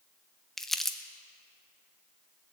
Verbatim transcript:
(no speech)